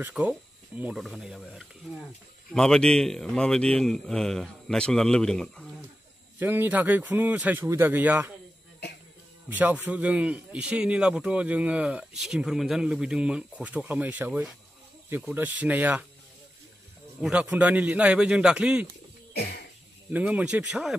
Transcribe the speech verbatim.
मदद होनाय जाबाय आरोखि माबायदि माबायदि नायसंजानो लुबैदोंमोन जोंनि थाखाय खुनु साय सुबिदा गैया फिसा फिसौ जों एसे एनै लाबोथ' जोङो स्किमफोर मोनजानो लुबैदोंमोन खस्थ' खालामनाय हिसाबै जेखौ दा सिनाया उल्था खुन्दानि लिरना हैबाय जों दाख्लि नोङो मोनसे फिसा